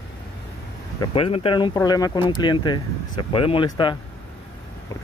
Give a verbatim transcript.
Te puedes meter en un problema con un cliente, se puede molestar.